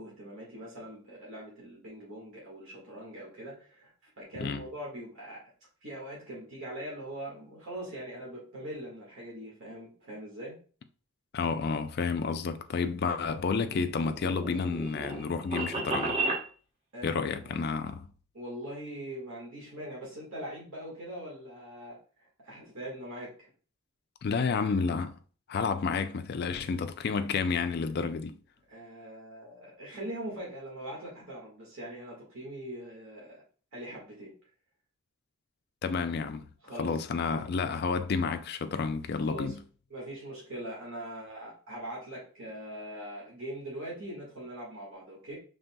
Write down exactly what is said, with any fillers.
واهتماماتي مثلا لعبه البينج بونج او الشطرنج او كده، فكان امم الموضوع بيبقى في اوقات كانت بتيجي عليا اللي هو خلاص يعني انا ب- بمل من الحاجه دي، فاهم فاهم ازاي؟ اه اه فاهم قصدك. طيب ما بقول لك ايه، طب ما يلا بينا ن- نروح جيم شطرنج. ايه أه رأيك؟ انا والله ما عنديش مانع، بس انت لعيب بقى وكده ولا هتتعبنا معاك؟ لا يا عم لا، هلعب معاك ما تقلقش. انت تقييمك كام يعني للدرجة دي؟ أه خليها مفاجأة، لما ابعت لك هتعرف، بس يعني انا تقييمي أه عالي حبتين. تمام يا عم خلاص. خلاص، انا لا هودي معاك في الشطرنج، يلا خلاص بينا. مفيش مشكلة، انا هبعت لك أه جيم دلوقتي ندخل نلعب مع بعض، اوكي؟